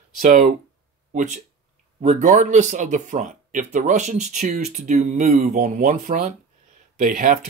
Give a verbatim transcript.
So, which, regardless of the front, if the Russians choose to do move on one front, they have to